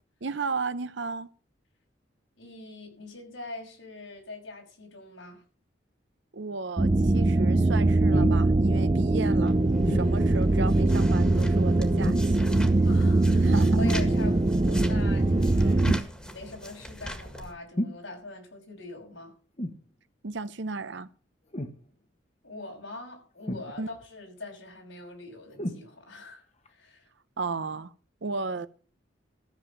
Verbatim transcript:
你好啊，你好，你你现在是在假期中吗？我其实算是了吧，因为毕业了，什么时候只要没上班都是我的假期。啊，我也差不多。那就是没什么事干的话，就有打算出去旅游吗？你想去哪儿啊？我吗？我嗯，倒是暂时还没有旅游的计划。哦，我